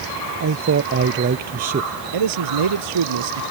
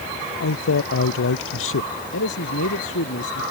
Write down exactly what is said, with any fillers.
I thought I'd like to see. Edison's native shrewdness and